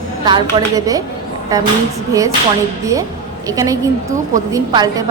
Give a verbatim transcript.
তারপরে দেবে একটা মিক্স ভেজ পনির দিয়ে। এখানে কিন্তু প্রতিদিন পাল্টে